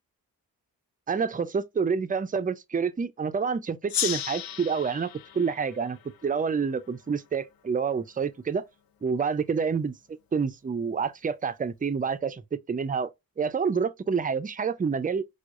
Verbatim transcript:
انا اتخصصت اوريدي فاهم سايبر سكيورتي. انا طبعا شفت من حاجات كتير قوي يعني. انا كنت كل حاجه. انا كنت الاول كنت فول ستاك اللي هو ويب سايت وكده، وبعد كده امبيد سيستمز وقعدت فيها بتاع سنتين، وبعد كده شفت منها. يعتبر جربت كل حاجه، مفيش حاجه في المجال